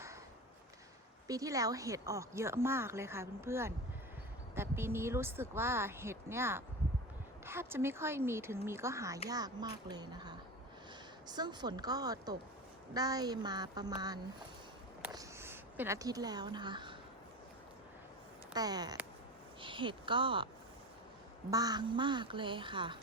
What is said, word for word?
ปีที่แล้วเห็ดออกเยอะมากเลยค่ะเพื่อนๆแต่ปีนี้รู้สึกว่าเห็ดเนี่ยแทบจะไม่ค่อยมีถึงมีก็หายากมากเลยนะคะซึ่งฝนก็ตกได้มาประมาณเป็นอาทิตย์แล้วนะคะแต่เห็ดก็บางมากเลยค่ะ